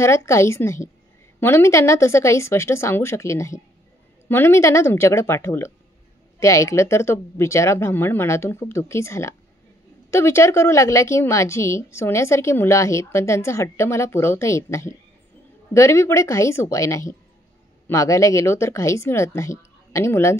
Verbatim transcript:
घरात काहीच नाही, म्हणून मी त्यांना तसं काही स्पष्ट सांगू शकली नाही. म्हणून मी त्यांना तुमच्याकडे पाठवलं. ते ऐकलं तर तो बिचारा ब्राह्मण मनातून खूप दुःखी झाला. तो विचार करू लागला की माझी सोन्यासारखी मुलं आहेत, पण त्यांचा हट्ट मला पुरवता येत नाही. गरिबीपुढे काहीच उपाय नाही. मागायला गेलो तर काहीच मिळत नाही आणि मुलांचं